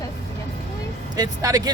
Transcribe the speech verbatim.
It's not against